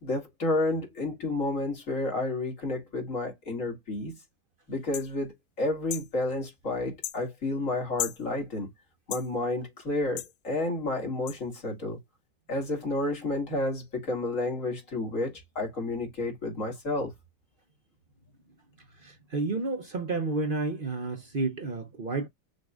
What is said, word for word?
They've turned into moments where I reconnect with my inner peace because with every balanced bite, I feel my heart lighten, my mind clear, and my emotions settle, as if nourishment has become a language through which I communicate with myself. Uh, you know, sometimes when I uh, sit uh, quiet